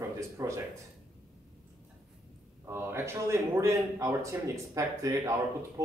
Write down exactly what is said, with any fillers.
from this project. Uh, actually, more than our team expected, our portfolio